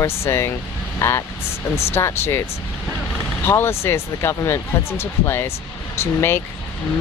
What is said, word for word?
enforcing acts and statutes, policies the government puts into place to make